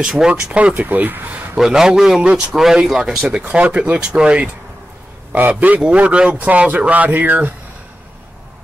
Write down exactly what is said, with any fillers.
This works perfectly. Linoleum looks great. Like I said, the carpet looks great. Uh, big wardrobe closet right here.